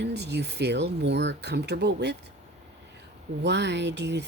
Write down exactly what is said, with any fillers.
you feel more comfortable with? Why do you